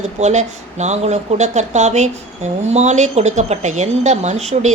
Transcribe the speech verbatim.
அதுபோல் நாங்களும் கூட கர்த்தாவே உம்மாலே கொடுக்கப்பட்ட எந்த மனுஷருடைய